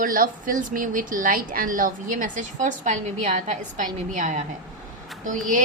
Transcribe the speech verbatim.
Love फिल्स me with light and love, ये message first pile में भी आया था, इस पाइल में भी आया है। तो ये